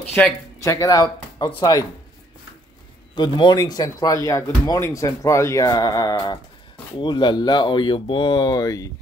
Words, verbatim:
Check, check it out outside. Good morning, Centralia. Good morning, Centralia. Ooh la la, oh your boy.